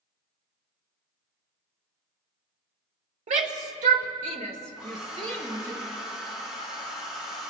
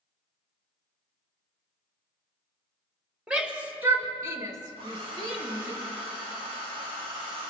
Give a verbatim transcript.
Mister Penis, you seem to...